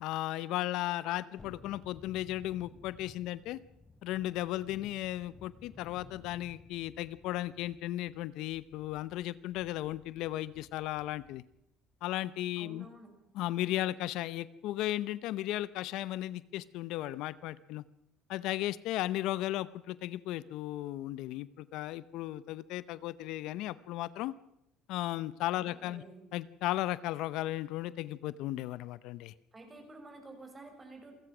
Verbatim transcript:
ఆహ్, ఇవాళ రాత్రి పడుకున్న పొద్దున్న లేచేటప్పటికి ముక్కు పట్టేసిందంటే, రెండు దెబ్బలు తిని కొట్టి తర్వాత దానికి తగ్గిపోవడానికి ఏంటనేటువంటిది ఇప్పుడు అందరూ చెప్తుంటారు కదా! ఒంటిల్లే వైద్యశాల అలాంటిది. అలాంటి అవునవును. ఆ! మిరియాల కషాయం ఎక్కువగా ఏంటంటే, ఆ మిరియాల కషాయం అనేది ఇచ్చేస్తూ ఉండేవాళ్ళు మాటి మాటికిను. అది తాగేస్తే అన్ని రోగాలు అప్పట్లో తగ్గిపోతూ ఉండేవి. ఇప్పుడు క ఇప్పుడు తగ్గుతాయో తగ్గవో తెలీదు గానీ, అప్పుడు మాత్రం ఆహ్, చాలా రకాల ఓకే. తగ్ చాలా రకాల రోగాలనేటువంటివి తగ్గిపోతూ ఉండేవనమాటండి. అయితే ఇప్పుడు మనకు ఒక్కోసారి పల్లెటూరు